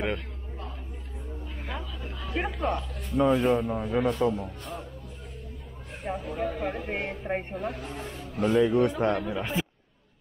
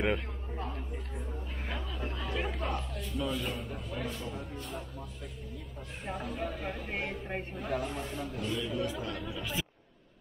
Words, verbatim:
No, yo no, yo no tomo. No le gusta, mira.